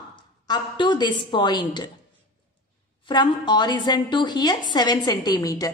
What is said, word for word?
up to this point. From origin to here seven centimeter.